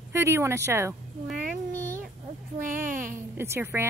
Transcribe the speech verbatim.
Who do you want to show? Mommy, friend. It's your friend?